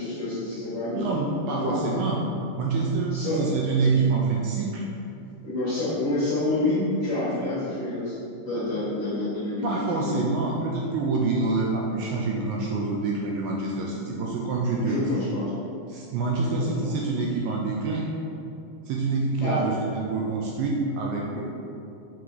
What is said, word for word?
Non, pas forcément. Manchester precisa So, ser de uma equipe en fait cycle. or so, when it's solo me, try. That's the phrase. The, the, the, the, the Pas nickname for me. forcément. Peut-être que Rodri n'aurait pas pu changer grand-chose au déclin de Manchester City. Parce que, comme je te Je dis, pense pas. Manchester City, c'est une équipe en déclin. C'est une équipe qui a Pas, besoin d'être reconstruite avec